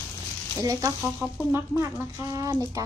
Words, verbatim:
เล็กก็ขอขอบคุณมากๆนะคะในการ